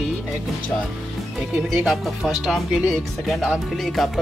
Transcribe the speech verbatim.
एक चार, एक एक आपका फर्स्ट आर्म के लिए, एक सेकेंड आर्म के लिए, एक आपका